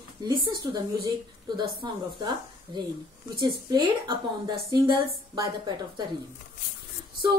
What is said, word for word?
listens to the music to the song of the rain, which is played upon the shingles by the pat of the rain. So